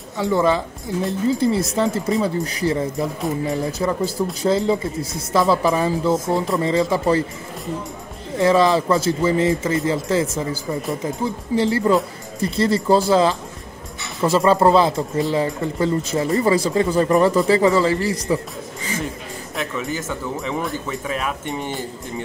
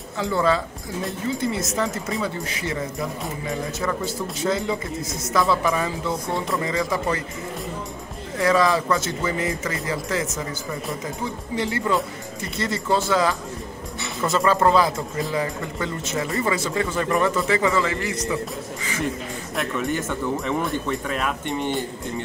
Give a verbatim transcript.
Allora, negli ultimi istanti prima di uscire dal tunnel c'era questo uccello che ti si stava parando contro, ma in realtà poi era a quasi due metri di altezza rispetto a te. Tu nel libro ti chiedi cosa, cosa avrà provato quel, quel, quell'uccello. Io vorrei sapere cosa hai provato te quando l'hai visto. Sì, ecco, lì è stato è uno di quei tre attimi che mi